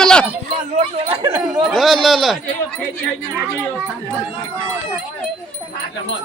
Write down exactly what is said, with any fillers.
ल ल ल